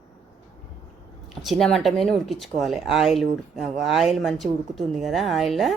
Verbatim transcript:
చిన్న మంట మీద ఉడికించుకోవాలి. ఆయిల్ ఉడి ఆయిల్ మంచిగా ఉడుకుతుంది కదా, ఆయిల్లో